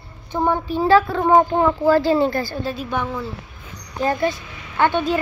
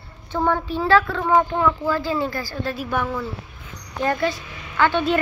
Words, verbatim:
Cuman pindah ke rumah opung aku aja nih guys, udah dibangun. Ya guys, atau di